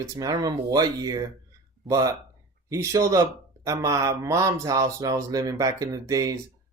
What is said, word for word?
It's me. I don't remember what year, but he showed up at my mom's house when I was living back in the days.